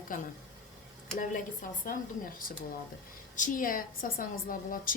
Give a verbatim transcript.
Ləvləgi salsam, dum yaxşı boladı. Çiyə sasanızla bula,